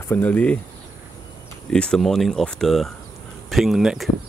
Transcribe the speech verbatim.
Finally, it's the morning of the picnic